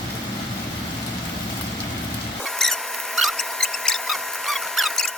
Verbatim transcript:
(no speech)